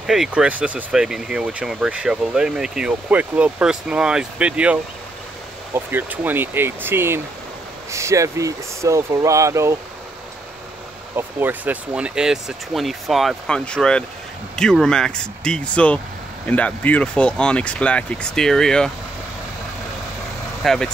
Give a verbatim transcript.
Hey Chris, this is Fabian here with Chumabresh Chevrolet, making you a quick little personalized video of your twenty eighteen Chevy Silverado. Of course, this one is the twenty-five hundred Duramax diesel in that beautiful onyx black exterior. Have it